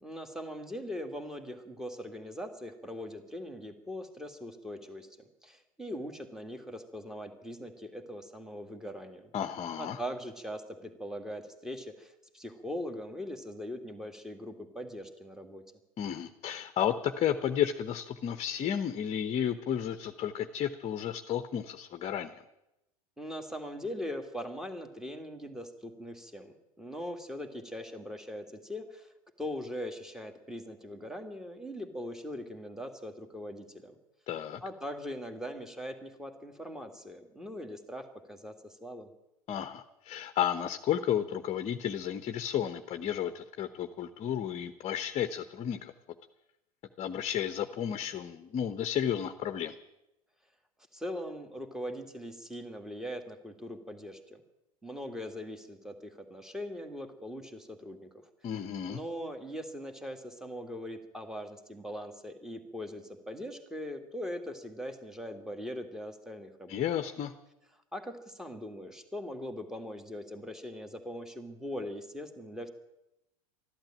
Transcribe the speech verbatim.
На самом деле, во многих госорганизациях проводят тренинги по стрессоустойчивости и учат на них распознавать признаки этого самого выгорания. А Ага. также часто предполагают встречи с психологом или создают небольшие группы поддержки на работе. Мгм. А вот такая поддержка доступна всем или ею пользуются только те, кто уже столкнулся с выгоранием? На самом деле формально тренинги доступны всем, но все-таки чаще обращаются те, кто уже ощущает признаки выгорания или получил рекомендацию от руководителя. А Так. также иногда мешает нехватка информации, ну или страх показаться слабым. Ага. А насколько вот руководители заинтересованы поддерживать открытую культуру и поощрять сотрудников, вот, это обращаясь за помощью, ну, до серьезных проблем? В целом, руководители сильно влияют на культуру поддержки. Многое зависит от их отношения к благополучию сотрудников. Угу. Но если начальство само говорит о важности баланса и пользуется поддержкой, то это всегда снижает барьеры для остальных работников. Ясно. А как ты сам думаешь, что могло бы помочь сделать обращение за помощью более естественным для всех?